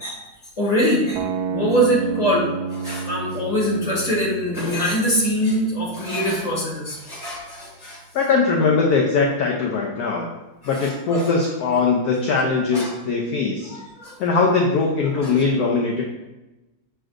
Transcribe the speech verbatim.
Oh, really? What was it called? I'm always interested in the behind the scenes of creative processes. I can't remember the exact title right now, but it focused on the challenges they faced and how they broke into male dominated